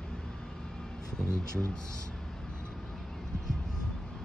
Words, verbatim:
front entrance.